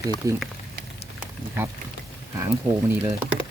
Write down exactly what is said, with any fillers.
เกยติ้งนี่ครับหางโผล่มานี่เลย